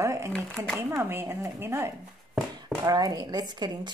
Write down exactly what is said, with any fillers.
and you can email me and let me know. Alrighty, let's get into